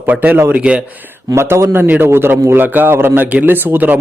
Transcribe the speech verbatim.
ಪಟೇಲ್ ಅವರಿಗೆ ಮತವನ್ನ ನೀಡುವುದರ ಮೂಲಕ ಅವರನ್ನ ಗೆಲ್ಲಿಸುವುದರ